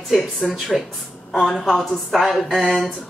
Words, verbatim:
tips and tricks on how to style and